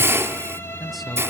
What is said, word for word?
And so